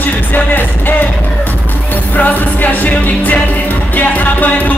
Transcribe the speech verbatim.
Все весь, эй, просто скажи мне, где ты, я обойду